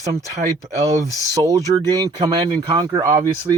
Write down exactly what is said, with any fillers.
some type of soldier game. Command and Conquer, obviously.